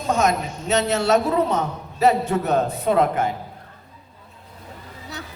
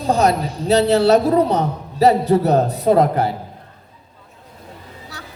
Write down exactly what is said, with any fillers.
Bahan nyanyian lagu rumah dan juga sorakan.